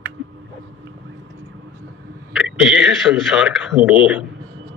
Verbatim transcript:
यह संसार का मोह